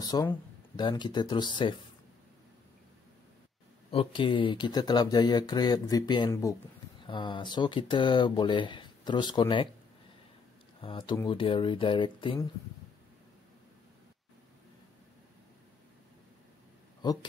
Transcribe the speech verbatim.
kosong dan kita terus save. Okey, kita telah berjaya create V P N book. Uh, so kita boleh terus connect. Uh, tunggu dia redirecting. Okey.